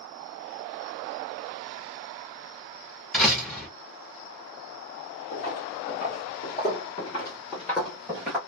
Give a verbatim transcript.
(no speech)